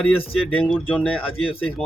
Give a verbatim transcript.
এসছে ডেঙ্গুর জন্য। আজকে সেই